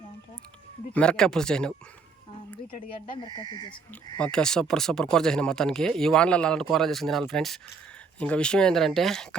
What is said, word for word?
మిరపకాయ పులుసు చేసినావు. ఓకే, సూపర్ సూపర్ కూర చేసినావు మొత్తానికి. ఈ వానలలో అలాంటి కూర చేసుకుని తినాలి ఫ్రెండ్స్. ఇంకా విషయం ఏంటంటే